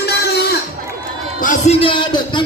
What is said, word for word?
Passingnya ada